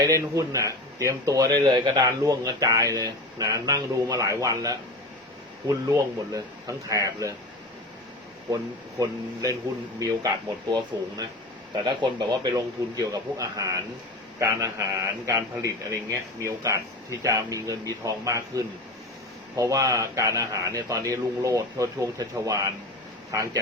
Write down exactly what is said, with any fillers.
เล่นหุ้นน่ะเตรียมตัวได้เลยกระดานร่วงกระจายเลยนะนั่งดูมาหลายวันแล้วหุ้นร่วงหมดเลยทั้งแถบเลยคนคนเล่นหุ้นมีโอกาสหมดตัวสูงนะแต่ถ้าคนแบบว่าไปลงทุนเกี่ยวกับพวกอาหารการอาหารการผลิตอะไรเงี้ยมีโอกาสที่จะมีเงินมีทองมากขึ้นเพราะว่าการอาหารเนี่ยตอนนี้รุ่งโรจน์ช่วงชัชวาลทาง